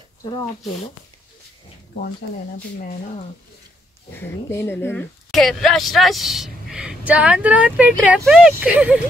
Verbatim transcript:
चलो आप ले लो, कौन सा लेना फिर मैं ना ले लो ले लो। रश रश चांद रात पे ट्रैफिक।